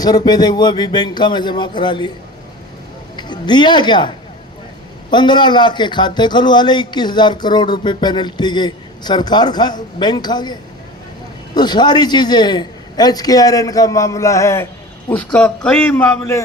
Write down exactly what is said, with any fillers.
सौ रुपये दे हुआ भी बैंक में जमा करा लिए। दिया क्या? पंद्रह लाख के खाते खुलवा ले, इक्कीस हजार करोड़ रुपए पेनल्टी के सरकार खा बैंक खा गए। तो सारी चीज़ें हैं। एच के आर एन का मामला है, उसका कई मामले